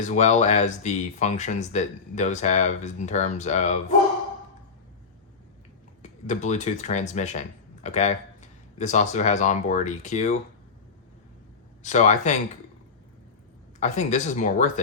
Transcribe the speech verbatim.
as well as the functions that those have in terms of the Bluetooth transmission, okay? This also has onboard E Q. So I think, I think this is more worth it.